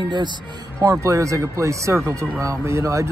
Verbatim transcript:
There's horn players that can play circles around me, you know. I just